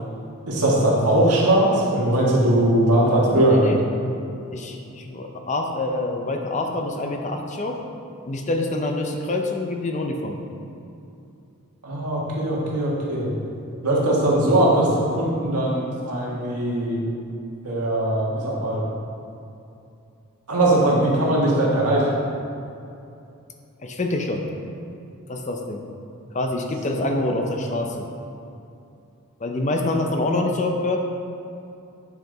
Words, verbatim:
Ist das dann auch schwarz? Oder meinst du, du warst Nee, nee, höher? nee. Ich, ich, Af, äh, weiter Aftab ist ein Meter achtzig auch. Und die stelle ich dann an der nächsten Kreuzung und gebe die in Uniform. Ah, okay, okay, okay. Läuft das dann so ab, dass die Kunden dann irgendwie, äh, ich sag mal, anders gefragt, wie kann man dich dann erreichen? Ich finde dich schon. Das ist das Ding. Quasi, ich gebe dir das Angebot auf der Straße. Weil die meisten haben davon auch noch nicht so gehört.